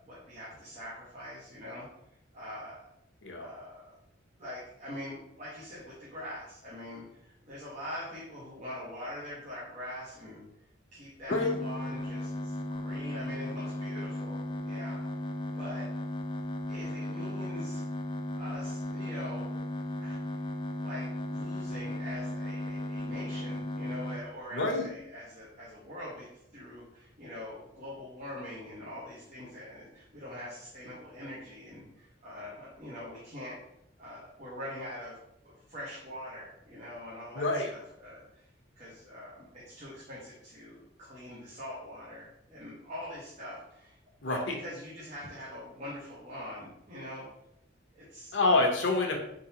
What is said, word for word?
what we have to sacrifice, you know? Uh, Yeah. uh, like, I mean, like you said, with the grass, I mean, there's a lot of people who want to water their gra- grass and keep that lawn just green. I mean, it looks beautiful, yeah. But if it means us, you know, like losing as a, a, a nation, you know, eh, or as Right. a as a as a world be- through you know global warming and all these things that uh, we don't have sustainable energy and uh, you know we can't uh, we're running out of fresh water, you know, and all that Right. stuff because um, it's too expensive to clean the salt water and all this stuff Right. because you just have to have a wonderful lawn, you know. It's Oh, it's so ine